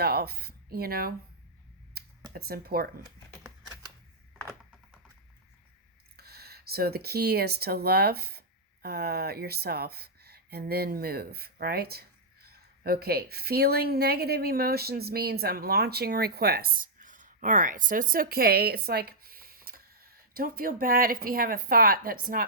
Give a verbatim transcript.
self, you know, that's important. So the key is to love uh, yourself and then move, right? Okay, feeling negative emotions means I'm launching requests. All right, so it's okay. It's like, don't feel bad if you have a thought that's not